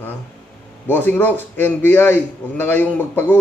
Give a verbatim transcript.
Ha? Bossing Rocks, N B I, huwag na kayong magpagod.